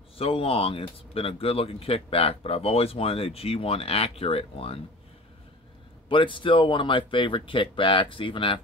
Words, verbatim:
so long. It's been a good looking kickback, but I've always wanted a G one accurate one. But it's still one of my favorite kickbacks, even after